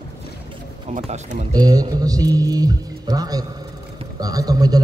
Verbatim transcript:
Ang mataas naman. Eh, ito na si Racket. Racket ang may dala.